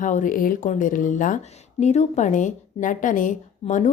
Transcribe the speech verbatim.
ಅವರು ಹೇಳ್ಕೊಂಡಿರಲಿಲ್ಲ. ನಿರೂಪಣೆ, ನಟನೆ, ಮನು